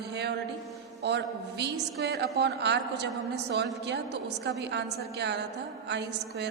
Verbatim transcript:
है ऑलरेडी, और v square upon r को जब हमने सॉल्व किया तो उसका भी आंसर क्या आ रहा था, आई स्क्वायर